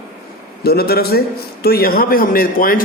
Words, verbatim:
दोनों तरफ से। तो यहाँ पे हमने पॉइंट